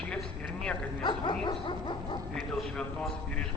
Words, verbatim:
išliks ir niekad nesunyks, kai dėl šventos ir iš